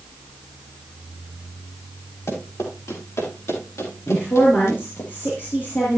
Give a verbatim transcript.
In four months, sixty-seven